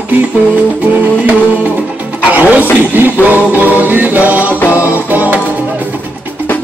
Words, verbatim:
kí gbogbo yóò àwọn sì kí gbogbo nílà bàbá.